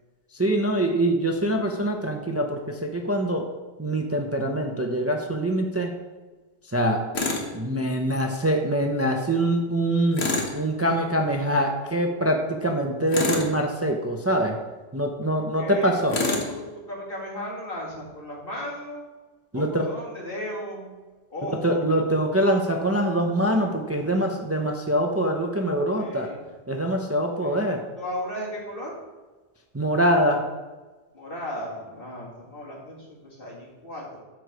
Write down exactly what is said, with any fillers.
Sí, no, y, y yo soy una persona tranquila porque sé que cuando mi temperamento llega a su límite, o sea, me nace, me nace un, un, un Kame Kameha que prácticamente dejo el mar seco, ¿sabes? ¿No, no, no te Ok, pero pasó? tu, tu Kamehameha lo lanzas con las manos o Lo, te- por dónde, dedo, lo, te- ojo. lo tengo que lanzar con las dos manos porque es demas- demasiado poder lo que me Ok, brota. Es demasiado ok. poder. ¿Tu aura es de qué color? Morada. Morada. Ah, estamos hablando de Super Saiyan cuatro.